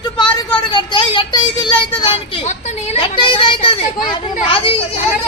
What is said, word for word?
పారిగోడు కడితే ఎట్ట ఇది అవుతుంది దానికి ఎట్ట ఇది అవుతుంది అది